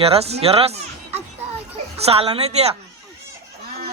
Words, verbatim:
years years चाला नाही त्या